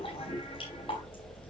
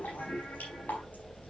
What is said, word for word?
(no speech)